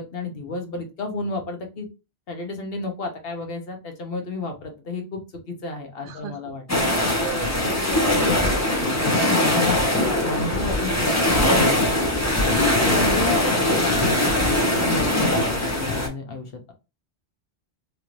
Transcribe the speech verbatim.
आणि दिवसभर इतका फोन वापरता, की सॅटर्डे, संडे नको आता काय बघायचा त्याच्यामुळे तुम्ही वापरत तर हे खूप चुकीचं आहे असं मला वाटतं. आयुष्यात